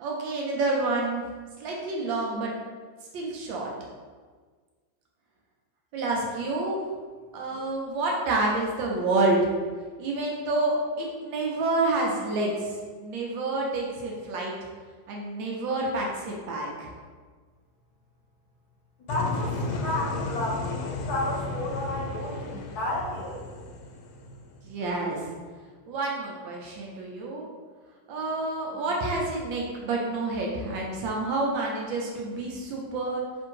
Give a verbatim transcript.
Okay, another one. Slightly long but still short. We'll ask you uh, what travels the world even though it never has legs, never takes a flight, and never packs a bag. That's a fact, Ravli. It travels more than I know the entire year. Yes. One more question to you. Uh, what has a neck but no head and somehow manages to be super